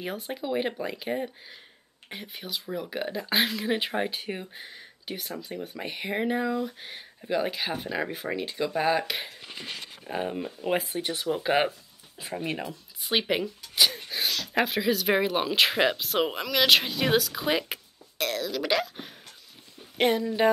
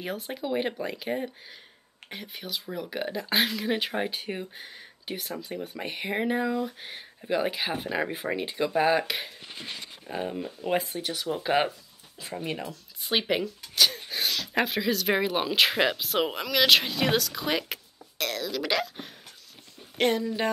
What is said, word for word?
feels like a weighted blanket. It feels real good. I'm gonna try to do something with my hair now. I've got like half an hour before I need to go back. Um, Wesley just woke up from, you know, sleeping after his very long trip, so I'm gonna try to do this quick. And, uh,